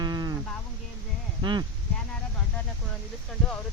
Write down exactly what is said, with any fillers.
ಬಾವಂಗೆ ಹೇಳಿದೆ ಯಾರು ದೊಡ್ಡವ್ರನ್ನ ನಿಲ್ಲಿಸ್ಕೊಂಡು ಅವರು